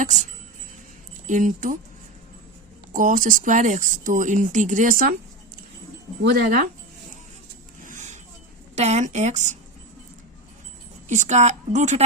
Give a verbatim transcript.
x into cos square x, तो integration हो जाएगा टेन एक्स, इसका रूट